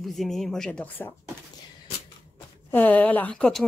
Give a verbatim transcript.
Vous aimez, moi j'adore ça. Euh, voilà, quand on